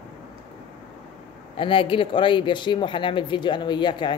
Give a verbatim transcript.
انا هجيلك قريب يا شيمو، هنعمل فيديو انا وياك.